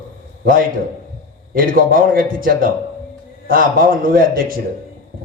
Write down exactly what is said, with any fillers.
Right, వీడికో Bhavan కట్టించేద్దాం. Bhavan నువ్వే అధ్యక్షుడు.